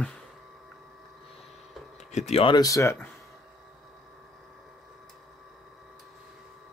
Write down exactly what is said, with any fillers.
Hit the auto set.